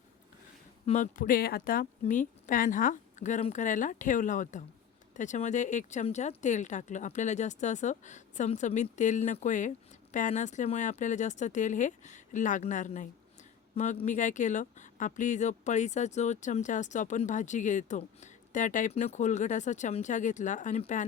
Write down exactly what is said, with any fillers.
मग पुढे आता मी पॅन हा गरम करायला ठेवला होता. त्याच्यामध्ये एक चमचा तेल टाकलं. आपल्याला जास्त असं चमचमीत तेल नको आहे, पॅन असल्यामुळे आपल्याला जास्त तेल हे लागणार नाही. मग मी काय केलं, आपली जो पळीचा जो चमचा असतो आपण भाजी घेतो त्या टाईपनं खोलगट असा चमचा घेतला आणि पॅन